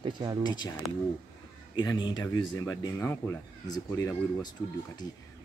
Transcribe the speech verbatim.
tekyaliwo tekyaliwo era ne interviews embadde nga nkola nzikolera bweru wa studio kati